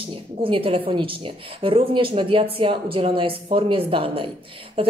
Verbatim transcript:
głównie telefonicznie. Również mediacja udzielona jest w formie zdalnej. Dlatego